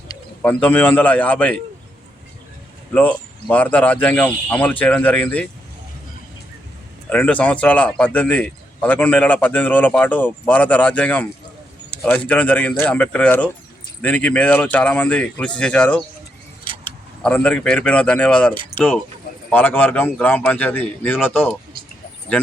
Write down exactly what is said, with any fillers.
పంతొమ్మిది వందల యాభైలో భారత రాజ్యాంగం అమలు చేయడం జరిగింది. రెండు సంవత్సరాల పద్దెనిమిది పదకొండు నెలల పద్దెనిమిది రోజుల పాటు భారత రాజ్యాంగం రచించడం జరిగింది అంబేద్కర్ గారు. దీనికి మేధావులు చాలామంది కృషి చేశారు. వారందరికీ పేరు పేరున ధన్యవాదాలు. పాలకవర్గం గ్రామ పంచాయతీ నిధులతో